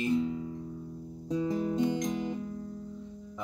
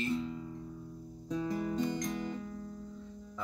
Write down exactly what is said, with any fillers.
(no speech)